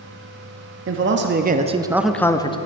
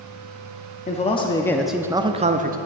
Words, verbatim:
In philosophy, again, it seems not uncommon for